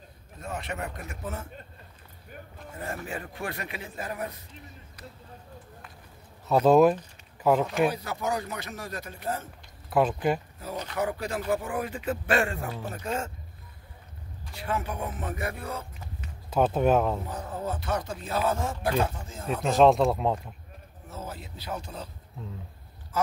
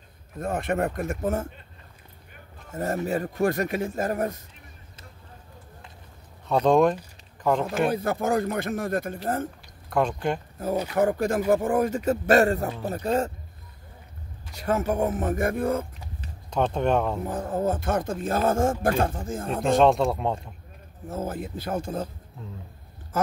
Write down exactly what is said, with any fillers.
Biz akşam yapıldık bunu. Hemen bir kursun kilitlerimiz. Hadovoy, Korobka. Zaporoj maşinada o'zatilgan. Korobka. O Korobkadan Zaporojdiki, beri Zappaniki. Champag'on gap yo'q. Tartib yog'adi. O tartib yog'adi, bir tartadi yog'adi. yetmish oltilik motor. O yetmish oltilik.